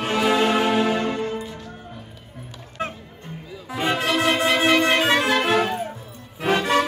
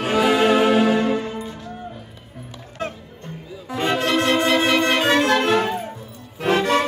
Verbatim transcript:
(no speech)